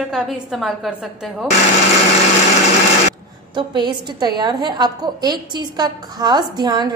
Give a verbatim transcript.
का भी इस्तेमाल कर सकते हो। तो पेस्ट तैयार है। आपको एक चीज का खास ध्यान